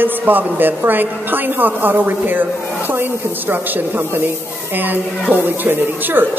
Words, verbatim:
Bob and Bev Frank, Pine Hawk Auto Repair, Klein Construction Company, and Holy Trinity Church.